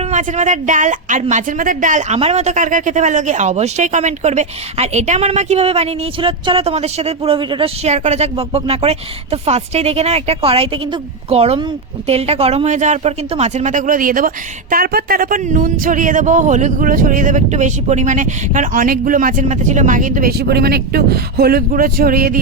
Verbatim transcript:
মাছের মাথার ডাল। আর মাছের মাথার ডাল আমার মতো কার কার খেতে ভালো লাগে অবশ্যই কমেন্ট করবে। আর এটা আমার মা কীভাবে বানিয়ে নিয়েছিল চলো তোমাদের সাথে পুরো ভিডিওটা শেয়ার করা যাক বক বক না করে। তো ফার্স্টেই দেখে নাও একটা কড়াইতে কিন্তু গরম তেলটা গরম হয়ে যাওয়ার পর কিন্তু মাছের মাথাগুলো দিয়ে দেবো। তারপর তার উপর নুন ছড়িয়ে দেবো, হলুদ গুঁড়ো ছড়িয়ে দেবো একটু বেশি পরিমাণে, কারণ অনেকগুলো মাছের মাথা ছিল, মা কিন্তু বেশি পরিমাণে একটু হলুদ গুঁড়ো ছড়িয়ে দিয়ে